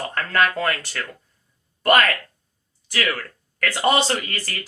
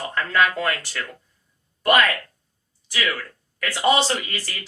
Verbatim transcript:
I'm not going to. But, dude, it's also easy